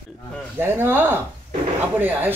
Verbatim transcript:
జగన్ అప్పుడు